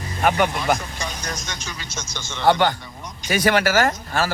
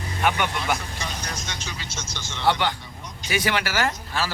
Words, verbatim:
అబ్బా అబ్బా అబ్బా చేసేయమంటారా? ఆనంద